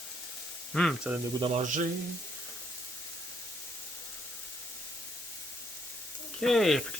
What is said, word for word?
Hum, ça donne le goût d'en manger. Ok, fait que